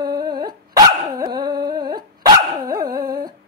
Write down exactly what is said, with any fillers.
(no speech)